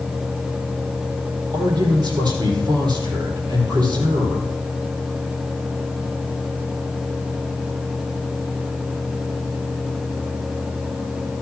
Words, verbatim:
Arguments must be fostered and preserved.